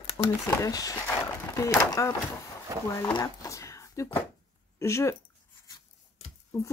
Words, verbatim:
on essaie d'acheter, hop, voilà. Du coup, je